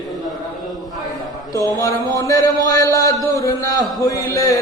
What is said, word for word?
তোমার মনের ময়লা দূর না হইলে